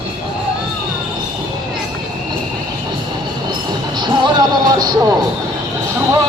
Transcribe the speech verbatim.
শুভ নববর্ষ, শুভ